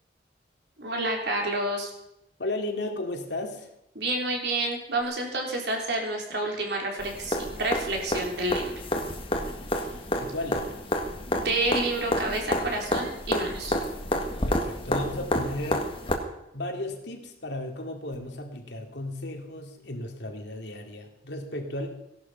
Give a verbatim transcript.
Hola Carlos, Hola Lina, ¿cómo estás? bien, muy bien. Vamos entonces a hacer nuestra última reflexi- reflexión del libro. ¿De cuál? Del libro Cabeza, Corazón y Manos. Perfecto, vamos a poner varios tips para ver cómo podemos aplicar consejos en nuestra vida diaria respecto al